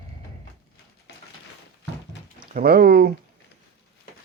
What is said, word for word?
Hello?